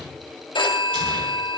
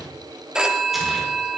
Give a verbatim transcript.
(no speech)